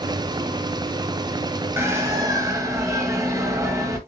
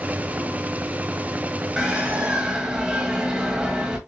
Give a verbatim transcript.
(no speech)